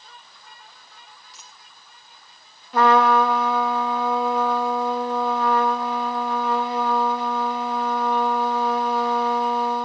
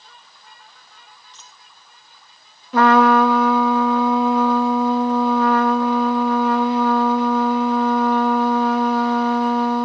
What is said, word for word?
(no speech)